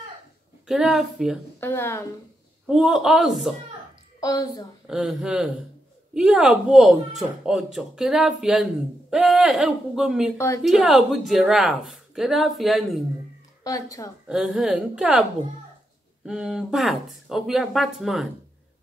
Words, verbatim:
Kerafia. Wo ọzọ. Ọzọ. Eh. Ihe abụọ ọchọ ọchọ. Kerafia ni. Eh, ekwugo mi. Ihe abụ giraffe. Kerafia ni. Ọchọ. Eh, nke abụ. Mm, bat. Ọ bụ ya Batman.